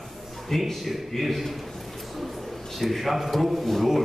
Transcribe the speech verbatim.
Tem certeza? Você já procurou